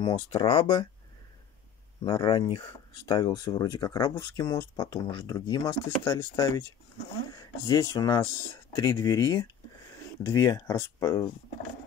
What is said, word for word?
Мост Рабе. На ранних ставился вроде как Рабовский мост, потом уже другие мосты стали ставить. Здесь у нас три двери. Две расп...